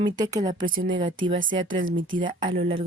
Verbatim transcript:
Permite que la presión negativa sea transmitida a lo largo